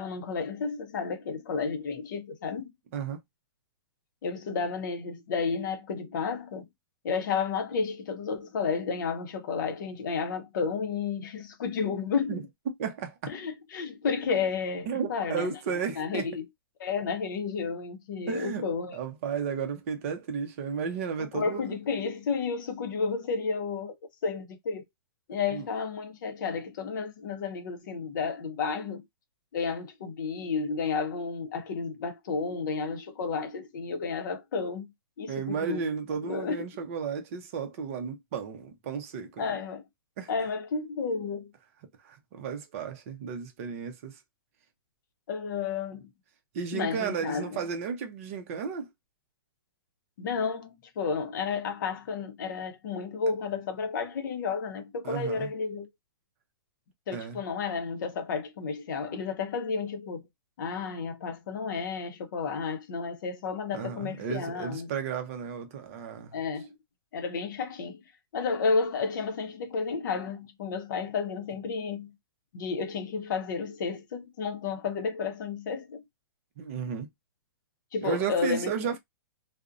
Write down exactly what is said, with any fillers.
num colégio, não sei se você sabe, aqueles colégios adventistas, sabe? Aham. Eu estudava nesses daí na época de Páscoa. Eu achava mó triste que todos os outros colégios ganhavam chocolate, a gente ganhava pão e suco de uva. Porque, claro, Eu na, sei. na, religi- é, na religião a gente, o pão é Rapaz, agora eu fiquei até triste. Imagina ver o todo corpo de mundo. Cristo e o suco de uva seria o, o sangue de Cristo. E aí eu ficava muito chateada que todos meus, meus amigos assim da- do bairro ganhavam tipo bis, ganhavam aqueles batom, ganhavam chocolate assim, e eu ganhava pão e Eu suco de uva. imagino todo mundo ganhando chocolate e só tu lá no pão, pão seco, né? Ai, mas, ai, mas tristeza. Faz parte das experiências. Ahn, E mas em gincana, eles não casa. fazem nenhum tipo de gincana? Não, tipo, era, a Páscoa era tipo, muito voltada só pra parte religiosa, né? Porque o colégio era Aham, religioso. Então, tipo, é. não era muito essa parte comercial. Eles até faziam, tipo, ai, a Páscoa não é chocolate, não é, isso aí é só uma data Aham. Eles, eles comercial. pregavam, né? Outra, a... É, era bem chatinho. Mas eu, eu, gostava, eu tinha bastante de coisa em casa. Tipo, meus pais faziam sempre de, eu tinha que fazer o cesto. Tu não, tu não fazer decoração de cesto? Uhum. Tipo, Eu já eu fiz, lembro eu já que.